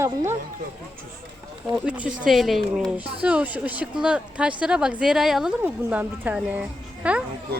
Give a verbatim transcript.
Bunlar? O üç yüz T L'ymiş. Su, şu ışıklı taşlara bak. Zehra'yı alalım mı bundan bir tane? Ha?